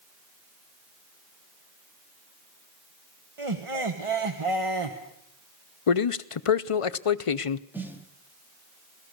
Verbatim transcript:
Reduced to personal exploitation.